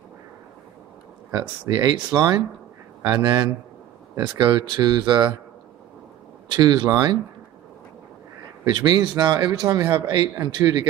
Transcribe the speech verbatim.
That's the eighths line. And then let's go to the twos line, which means now every time we have eight and two together,